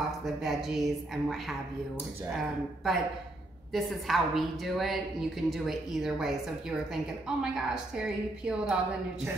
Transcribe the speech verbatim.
the veggies and what have you. Exactly. Um, but this is how we do it. You can do it either way. So if you were thinking, oh my gosh, Terry, you peeled all the nutrition